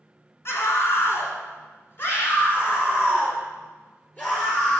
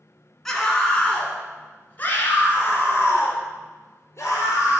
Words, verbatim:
(no speech)